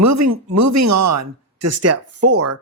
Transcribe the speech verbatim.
Moving, moving on to step four,